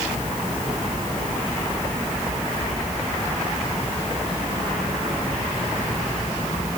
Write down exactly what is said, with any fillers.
(no speech)